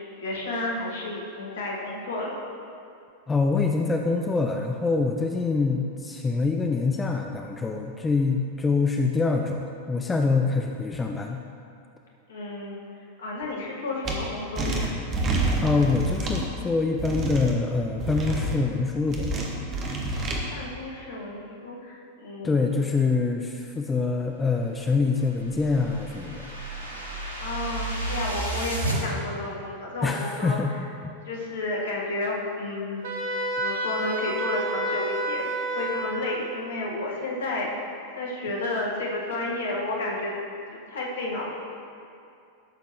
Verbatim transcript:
学生还是已经在工作了？哦，我已经在工作了，然后我最近请了一个年假，两周，这一周是第二周，我下周开始回去上班。嗯，啊，那你是做什么工作的呀？啊，我就是做一般的呃办公室文书的工作。办公室文书，对，就嗯，是负责呃审理一些文件啊什么的。哦，是这样，我我也很想做这种工作，这种工作就是感觉，嗯，怎么说呢，可以做的长久一点，不会这么累。因为我现在在学的这个专业，我感觉就太费脑了。